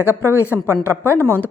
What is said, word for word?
கிரகப்பிரவேசம் பண்ணுறப்ப நம்ம வந்து